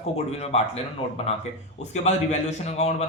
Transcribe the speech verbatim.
Goodwill में बांट लेना नोट बना के। उसके बाद रिवैल्यूएशन अकाउंट